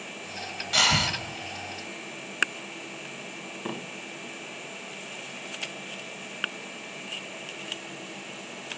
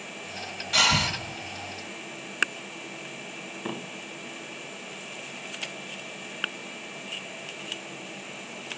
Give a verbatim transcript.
(no speech)